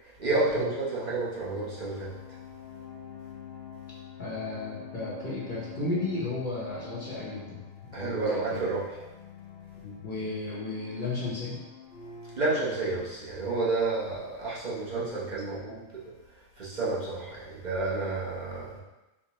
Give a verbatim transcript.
ايه اكتر مسلسل عجبك في رمضان السنه اللي فاتت؟ آه ك- ككوميدي هو اشغال شقه جدا. حلو، انا معاك في الرأي. و... ولام شمسية. لا، مش شمسية بس، يعني هو ده احسن مسلسل كان موجود في السنه بصراحه، يعني ده انا